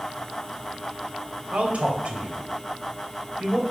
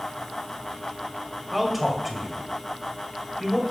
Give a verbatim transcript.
I'll talk to you. You won't